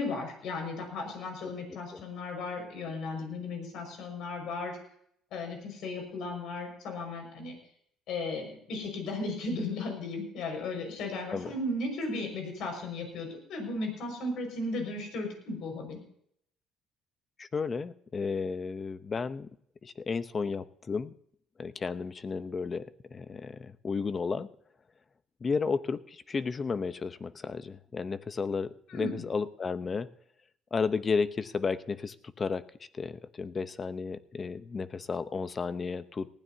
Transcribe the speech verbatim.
var. Yani daha işte mantralı meditasyonlar var, yönlendirmeli meditasyonlar var, eee, nefesle yapılan var. Tamamen, hani, eee, bir şekilde, hani, iki dünden diyeyim, yani öyle şeyler var. Tabii. Sen ne tür bir meditasyon yapıyordun ve bu meditasyon pratiğini de dönüştürdün mü bu hobin? Şöyle, eee, ben, işte, en son yaptığım, eee, kendim için en böyle, eee, uygun olan bir yere oturup hiçbir şey düşünmemeye çalışmak sadece. Yani nefes alır nefes Hımm. alıp verme, arada gerekirse belki nefesi tutarak, işte, atıyorum beş saniye, eee, nefes al, on saniye tut.